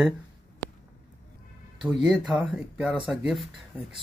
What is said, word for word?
तो ये था एक प्यारा सा गिफ्ट, एक